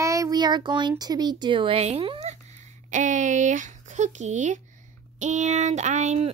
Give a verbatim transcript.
Today we are going to be doing a cookie, and I'm